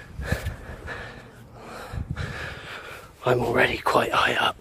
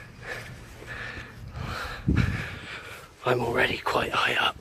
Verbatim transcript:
I'm already quite high up.